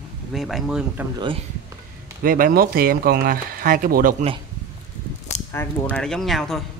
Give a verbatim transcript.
V bảy mươi một trăm rưỡi. V bảy mươi mốt thì em còn hai cái bộ đục này, hai cái bộ này nó giống nhau thôi.